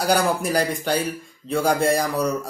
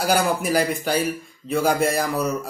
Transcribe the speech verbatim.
अगर हम अपनी लाइफ स्टाइल, योगा, व्यायाम और